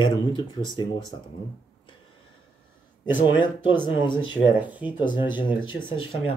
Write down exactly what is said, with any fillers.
Espero muito que você tenha gostado, tá bom? Nesse momento, todas as mãos estiverem aqui, todas as energias negativas, seja caminhar